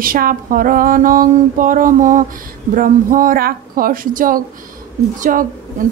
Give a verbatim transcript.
সাভরণং পরম ব্রহ্ম রাক্ষস যগ যগ